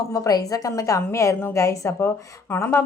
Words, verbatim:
നോക്കുമ്പോൾ പ്രൈസൊക്കെ അന്ന് കമ്മിയായിരുന്നു ഗൈസ്. അപ്പോൾ ഓണം